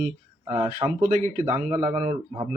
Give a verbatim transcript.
সাম্প্রদায়িক একটি দাঙ্গা লাগানোর ভাবনা